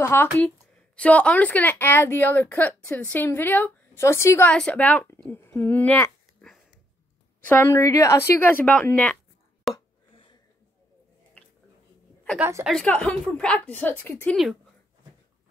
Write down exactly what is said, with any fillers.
the hockey. So I'm just gonna add the other clip to the same video. So I'll see you guys about net. So I'm gonna redo it. I'll see you guys about net. Hi guys, I just got home from practice. Let's continue.